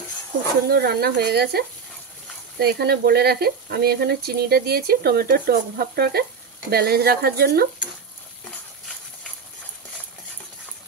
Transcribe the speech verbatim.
খুব সুন্দর রান্না হয়ে গেছে। তো এখানে বলে রাখি, আমি এখানে চিনিটা দিয়েছি টমেটোর টক ভাবটাকে ব্যালেন্স রাখার জন্য।